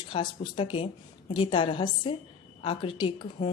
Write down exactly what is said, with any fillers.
खास पुस्तकें गीता रहस्य, आकृतिक हूँ